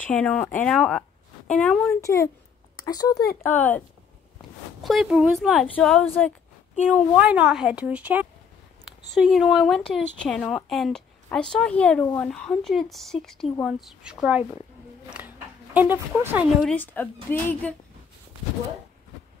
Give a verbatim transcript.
channel, and I and I wanted to. I saw that uh, Kleber was live, so I was like, you know, why not head to his channel? So you know, I went to his channel, and I saw he had one hundred sixty-one subscribers, and of course, I noticed a big what?